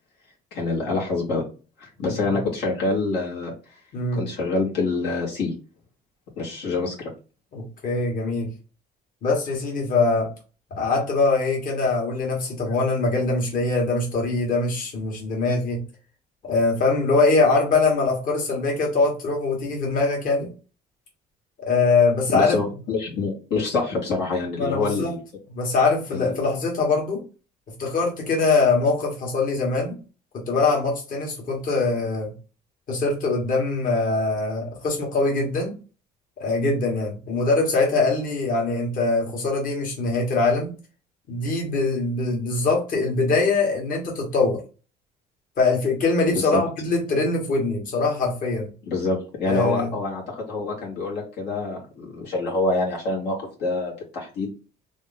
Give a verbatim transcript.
كان الآلة حاسبة بقى. بس أنا كنت شغال كنت امم. شغال بالسي، مش جافا سكريبت. اوكي جميل. بس يا سيدي، فقعدت بقى ايه كده اقول لنفسي طب هو انا المجال ده مش ليا، ده مش طريقي، ده مش مش دماغي. آه، فاهم اللي هو ايه، عارف بقى لما الافكار السلبيه كده تقعد تروح وتيجي في دماغك يعني. آه بس بس عارف. هو مش مش صح بصراحة، يعني ما اللي انا هو ال... بالظبط، بس عارف في ل- في لحظتها برضو افتكرت كده موقف حصل لي زمان. كنت بلعب ماتش تنس، وكنت آه، خسرت قدام آه، خصم قوي جدا آه، جدا يعني. المدرب ساعتها قال لي يعني انت الخسارة دي مش نهاية العالم، دي ب- ب- بالظبط البداية ان انت تتطور. فالكلمة دي بصراحة بالظبط فضلت ترن في ودني بصراحة حرفيا. بالظبط يعني هو آه، هو انا اعتقد هو كان بيقول لك كده، مش اللي هو يعني عشان الموقف ده بالتحديد،